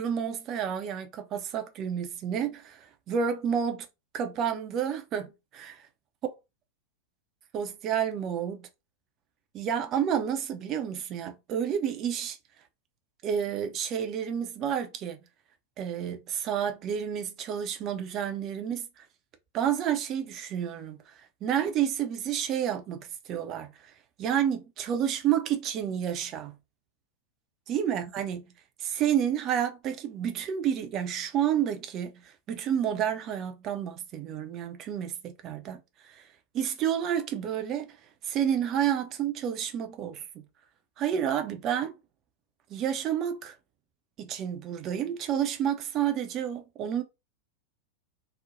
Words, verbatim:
Durum olsa ya, yani kapatsak düğmesini. Work mode kapandı. Ho sosyal mod. Ya, ama nasıl biliyor musun ya? Öyle bir iş, eee, şeylerimiz var ki, eee, saatlerimiz, çalışma düzenlerimiz. Bazen şey düşünüyorum, neredeyse bizi şey yapmak istiyorlar, yani çalışmak için yaşa, değil mi? Hani, senin hayattaki bütün biri yani şu andaki bütün modern hayattan bahsediyorum, yani tüm mesleklerden. İstiyorlar ki böyle senin hayatın çalışmak olsun. Hayır abi, ben yaşamak için buradayım. Çalışmak sadece o onun